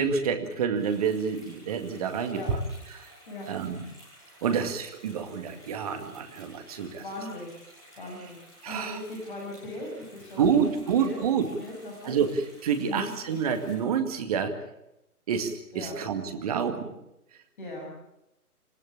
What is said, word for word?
stecken können und dann werden sie, hätten sie da reingepackt. Ja. Ähm, und das über hundert Jahre, Mann, hör mal zu. Das ist gut, gut, gut. Also für die achtzehnhundertneunziger ist, ist kaum zu glauben. Ja.